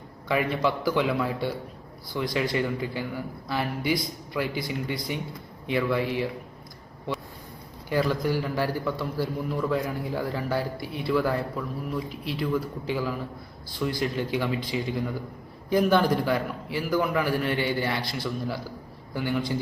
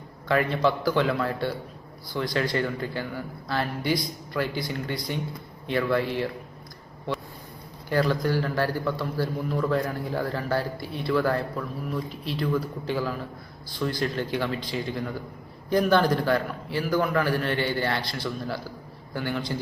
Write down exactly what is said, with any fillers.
കഴിഞ്ഞ പത്ത് കൊല്ലമായിട്ട് സൂയിസൈഡ് ചെയ്തുകൊണ്ടിരിക്കുന്നത്. And this rate is increasing year by year. കേരളത്തിൽ രണ്ടായിരത്തി പത്തൊമ്പതിൽ മുന്നൂറ് പേരാണെങ്കിൽ അത് രണ്ടായിരത്തി ഇരുപതായപ്പോൾ മുന്നൂറ്റി ഇരുപത് കുട്ടികളാണ് സൂയിസൈഡിലേക്ക് കമ്മിറ്റ് ചെയ്തിരിക്കുന്നത്. എന്താണ് ഇതിന് കാരണം? എന്തുകൊണ്ടാണ് ഇതിനെതിരെ ഇതിന് ആക്ഷൻസ് ഒന്നുമില്ലാത്തത് എന്ന് നിങ്ങൾ ചിന്തിക്കും.